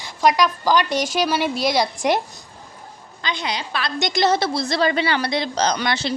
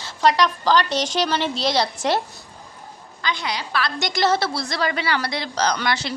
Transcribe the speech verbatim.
ফাটাফাট এসে মানে দিয়ে যাচ্ছে। আর হ্যাঁ, পাত দেখলে হয়তো বুঝতে পারবে না আমাদের আমরা